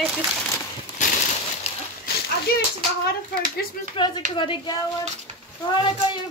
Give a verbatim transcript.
I'll give it to my Hana for a Christmas present because I didn't get one. Hana got you